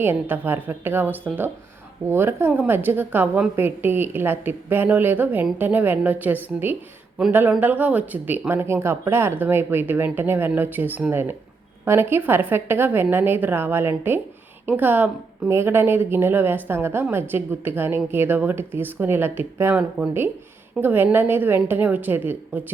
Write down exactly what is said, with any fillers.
ఎంత పర్ఫెక్ట్గా వస్తుందో. ఊరకంగా మజ్జిగ కవ్వం పెట్టి ఇలా తిప్పానో లేదో వెంటనే వెన్న వచ్చేసింది. ఉండలుండలుగా వచ్చింది. మనకి ఇంక అప్పుడే అర్థమైపోయింది వెంటనే వెన్న వచ్చేసిందని. మనకి పర్ఫెక్ట్గా వెన్న అనేది రావాలంటే ఇంకా మీగడ అనేది గిన్నెలో వేస్తాం కదా, మజ్జిగ గుత్తి కానీ ఇంకేదో ఒకటి తీసుకొని ఇలా తిప్పామనుకోండి, ఇంకా వెన్న అనేది వెంటనే వచ్చేది వచ్చే